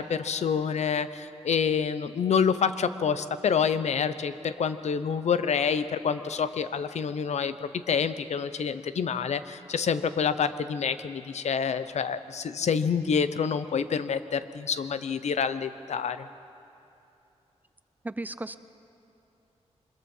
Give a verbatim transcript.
persone e no non lo faccio apposta, però emerge per quanto io non vorrei, per quanto so che alla fine ognuno ha i propri tempi, che non c'è niente di male, c'è sempre quella parte di me che mi dice cioè: "S sei indietro, non puoi permetterti insomma di di rallentare." Capisco ass